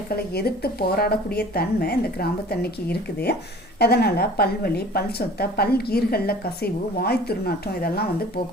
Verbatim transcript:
எதிர்த்து போராடக்கூடிய தன்மை இந்த கிராம்பு தண்ணிக்கு இருக்குது. அதனால் பல்வலி, பல் சொத்தை, பல் ஈர்களில் கசிவு, வாய் துர்நாற்றம் இதெல்லாம் வந்து போக்கும்.